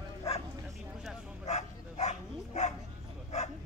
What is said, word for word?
Ali po já sombra.